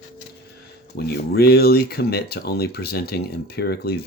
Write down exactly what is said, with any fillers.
When you really commit to only presenting empirically